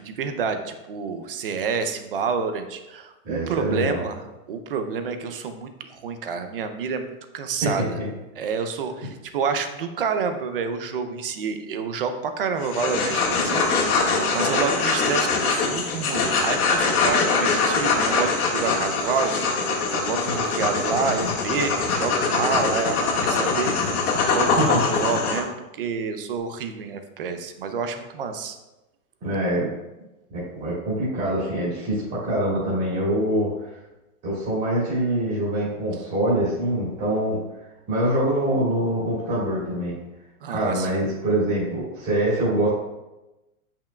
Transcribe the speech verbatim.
de verdade, tipo C S, Valorant. O é, problema, é. o problema é que eu sou muito ruim, cara. Minha mira é muito cansada. é, eu sou, tipo, eu acho do caramba, velho, o jogo em si. Eu jogo pra caramba Valorant, mas eu jogo muito distância porque eu sou muito ruim. Aí eu boto no guiado lá, eu perco, jogo lá, lá, porque eu sou horrível em F P S, mas eu acho muito massa. É. É, é complicado, assim, é difícil pra caramba também. Eu, eu sou mais de jogar em console, assim, então. Mas eu jogo no, no computador também. Ah, Cara, sim. mas, por exemplo, C S eu gosto